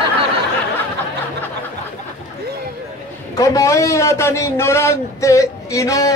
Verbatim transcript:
Como era tan ignorante y no